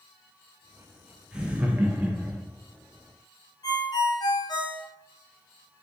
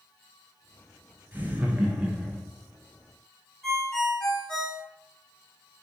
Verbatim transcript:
(no speech)